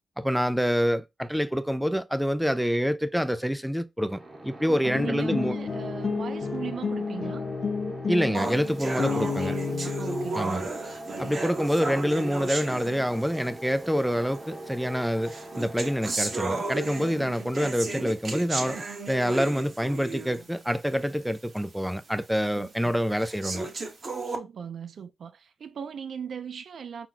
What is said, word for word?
அப்ப நான் அந்த கட்டளை குடுக்கும்போது, அது வந்து அத ஏத்துட்டு அத சரி செஞ்சு குடுக்கும். இப்படி ஒரு அப்ப நீங்க இரண்டிலிருந்து வந்து மூ அ வாய்ஸ் மூலியமா குடுப்பீங்களா? இல்லைங்க. எழுத்துப்பூர்வமா தான் குடுப்பேங்க. Generally, typical ஆமாங்க. part, but அப்படி yeah, குடுக்கும்போது இரண்டிலிருந்து மூன்று தடவை, நான்கு தடவை ஆகும்போது, எனக்கு ஏத்த ஒரு அளவுக்கு சரியான அது அந்த பிளக்கின் எனக்கு கெடைச்சுருங்க. கெடைக்கும்போது இத நான் கொண்டு போய் அந்த வெப்சைட்ல வைக்கும்போது, இத அ எல்லாரும் வந்து பயன்படுத்திக்கிறதுக்கு அடுத்த கட்டத்துக்கு எடுத்து கொண்டு போவாங்க. அடுத்த என்னோட வேலை செய்றவங்க. சூப்பர்ங்க, சூப்பர். இப்போ நீங்க இந்த விஷயம் எல்லாம்